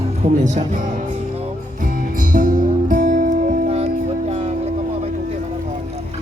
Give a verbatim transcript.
ผมเลยชัด